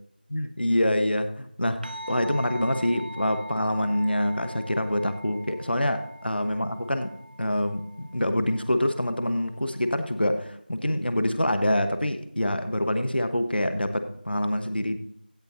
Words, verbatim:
Iya iya. Nah, wah itu menarik banget sih, eee, pengalamannya Kak Shakira buat aku, kayak soalnya, eee, memang aku kan, eee, nggak boarding school, terus teman-temanku sekitar juga mungkin yang boarding school ada, tapi ya baru kali ini sih aku kayak dapat pengalaman sendiri